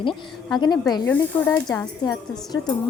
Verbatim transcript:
ಹಾಗೆಯೇ ಬೆಳ್ಳುಳ್ಳಿ ಕೂಡ ಜಾಸ್ತಿ ಹಾಕಿದಷ್ಟು ತುಂಬ